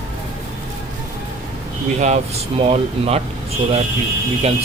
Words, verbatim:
we have small nut so that we, we can